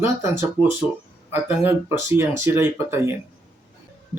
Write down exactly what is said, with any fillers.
Natan sa puso at ang nagpasiyang sila'y patayin.